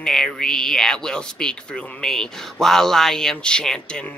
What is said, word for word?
Nereid will speak through me while I am chanting